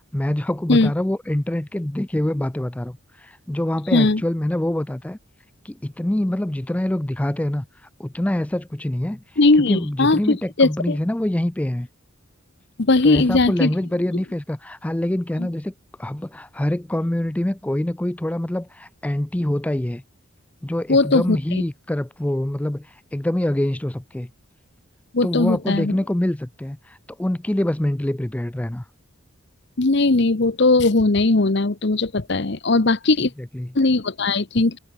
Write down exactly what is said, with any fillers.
मैं जो आपको बता हम्म। रहा हूँ वो इंटरनेट के देखे हुए बातें बता रहा हूँ, जो वहां पे हम्म। एक्चुअल में ना वो बताता है कि इतनी मतलब जितना ये लोग दिखाते हैं ना, उतना ऐसा कुछ नहीं है, क्योंकि नहीं, हाँ, जितनी भी क्योंकि टेक जैसे कंपनीज है ना वो यहीं पे हैं। तो वही ऐसा आपको एग्जैक्टली लैंग्वेज बैरियर नहीं फेस कर। हाँ लेकिन क्या है ना, जैसे अब हर एक कम्युनिटी में कोई ना कोई थोड़ा मतलब एंटी होता ही है, जो वो तो एकदम होता ही ही करप्ट, वो मतलब एकदम ही अगेंस्ट हो सबके। वो तो तो वो आपको होता है। देखने को मिल सकते हैं। तो उनके लिए बस मेंटली प्रिपेयर्ड रहना। नहीं नहीं, वो तो होना ही होना है, वो तो मुझे पता है। और बाकी एग्जैक्टली। इतना नहीं होता आई थिंक।